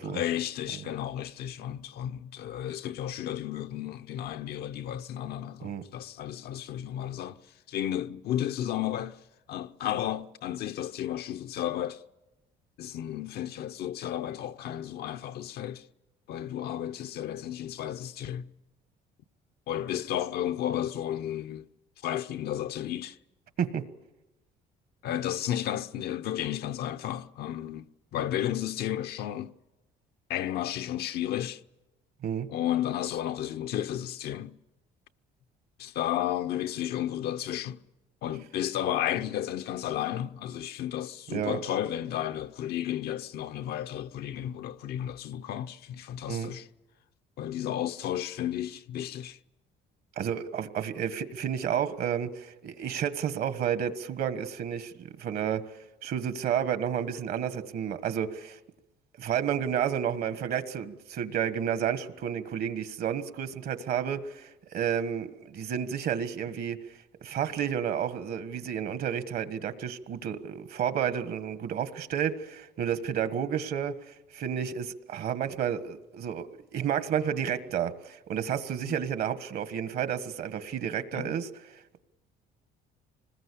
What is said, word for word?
Richtig, genau, richtig. Und, und äh, es gibt ja auch Schüler, die mögen den einen Lehrer lieber als den anderen. Also auch Mhm. das alles, alles völlig normale Sachen. Deswegen eine gute Zusammenarbeit. Äh, Aber an sich das Thema Schulsozialarbeit ist ein, finde ich, als Sozialarbeit auch kein so einfaches Feld, weil du arbeitest ja letztendlich in zwei Systemen und bist doch irgendwo aber so ein freifliegender Satellit. Äh, Das ist nicht ganz, äh, wirklich nicht ganz einfach, ähm, weil Bildungssystem ist schon engmaschig und schwierig. Mhm. Und dann hast du aber noch das Jugendhilfesystem. Da bewegst du dich irgendwo so dazwischen. Und bist aber eigentlich letztendlich ganz alleine. Also ich finde das super Ja. toll, wenn deine Kollegin jetzt noch eine weitere Kollegin oder Kollegen dazu bekommt. Finde ich Mhm. fantastisch. Weil dieser Austausch finde ich wichtig. Also auf, auf, äh, fi- finde ich auch. Ähm, ich schätze das auch, weil der Zugang ist, finde ich, von der Schulsozialarbeit nochmal ein bisschen anders als im, also vor allem beim Gymnasium nochmal im Vergleich zu, zu der gymnasialen Struktur und den Kollegen, die ich sonst größtenteils habe, ähm, die sind sicherlich irgendwie fachlich oder auch, so wie sie ihren Unterricht halt didaktisch gut äh, vorbereitet und gut aufgestellt. Nur das Pädagogische, finde ich, ist ah, manchmal so, ich mag es manchmal direkter. Und das hast du sicherlich an der Hauptschule auf jeden Fall, dass es einfach viel direkter ist.